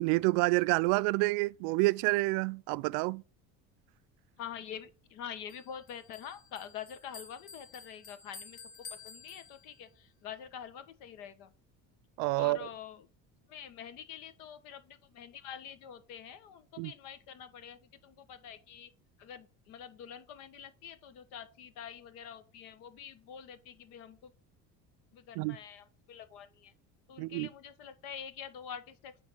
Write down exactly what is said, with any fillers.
नहीं तो गाजर का हलवा कर देंगे, वो भी अच्छा रहेगा। आप बताओ। हाँ हाँ ये भी, हाँ ये भी बहुत बेहतर। हाँ गा, गाजर का हलवा भी बेहतर रहेगा, खाने में सबको पसंद भी है तो ठीक है। गाजर का हलवा भी सही रहेगा। और और में मेहंदी के लिए तो फिर अपने को मेहंदी वाले जो होते हैं उनको भी इनवाइट करना पड़ेगा, क्योंकि तुमको पता है कि अगर मतलब दुल्हन को मेहंदी लगती है तो जो चाची ताई वगैरह होती है वो भी बोल देती है कि भाई हमको भी करना है, हमको भी लगवानी है। तो उनके लिए मुझे ऐसा लगता है एक या दो आर्टिस्ट